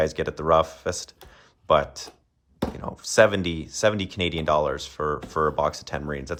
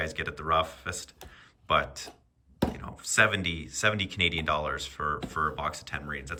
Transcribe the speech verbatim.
guys get it the roughest, but you know, seventy, seventy Canadian dollars for, for a box of ten Marines. That's